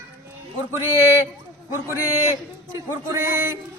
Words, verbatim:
কুরকুরি কুরকুরি কুরকুরি